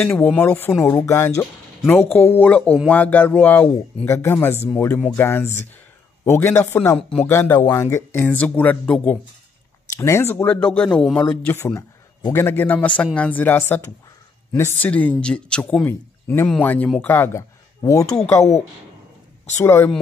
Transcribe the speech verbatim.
Ni bw'omala ofuna oluganjo n'okowoola omwagalwawo nga gamazima oli muganzi. Ogenda funa muganda wange enzigula ddogo. Naye enzigula ddogo eno bw'omala ogifuna ogenda genda masaŋŋanzira asatu ne siringi kikumi ne mmwanyi mukaaga. W'otuukawo suulawo